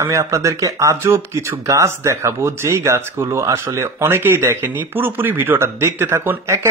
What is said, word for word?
আমি আপনাদেরকে আজব কিছু গাছ দেখাবো, যেই গাছগুলো আসলে অনেকেই দেখেনি। পুরোপুরি ভিডিওটা দেখতে থাকুন। এক